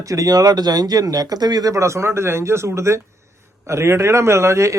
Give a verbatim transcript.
ਚਿੜੀਆਂ ਵਾਲਾ ਡਿਜ਼ਾਈਨ ਜੇ ਨੈਕ ਤੇ ਵੀ ਇਹਦੇ ਬੜਾ ਸੋਹਣਾ ਡਿਜ਼ਾਈਨ ਜੇ ਸੂਟ ਦੇ। ਰੇਟ ਜਿਹੜਾ ਮਿਲਣਾ ਜੇ